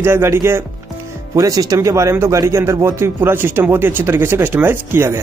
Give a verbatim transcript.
गाड़ी के पूरे सिस्टम के बारे में तो गाड़ी के अंदर बहुत ही पूरा सिस्टम बहुत ही अच्छी तरीके से कस्टमाइज किया गया।